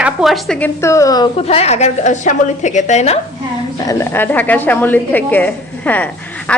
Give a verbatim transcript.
আপু আসছে কিন্তু কোথায় আগার শ্যামলী থেকে, তাই না? ঢাকার শ্যামলী থেকে। হ্যাঁ,